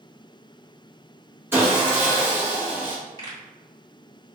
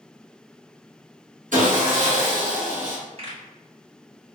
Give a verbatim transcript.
(no speech)